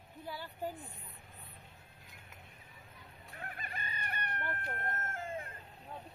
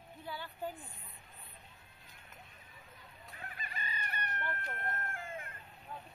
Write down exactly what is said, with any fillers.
Dilarah tenis. Motor.